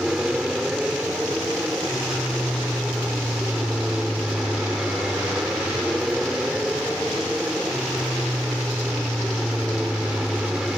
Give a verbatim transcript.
(no speech)